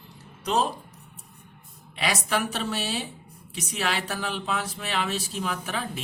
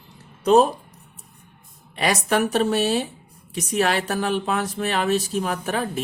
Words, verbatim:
तो S तंत्र में किसी आयतन अल्पांश में आवेश की मात्रा d